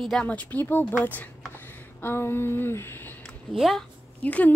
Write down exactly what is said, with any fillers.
that much people, but um yeah, you can